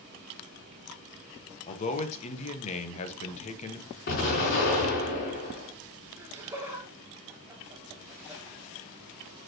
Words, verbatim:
Although its Indian name has been taken